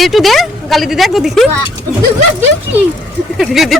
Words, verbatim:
একটু দে গালি দি দেখ দেখি